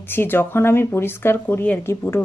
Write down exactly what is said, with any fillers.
যখন আমি পরিষ্কার করি আর কি পুরো